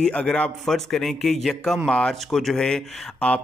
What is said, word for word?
अगर आप फ़र्ज़ करें कि यकम मार्च को जो है आप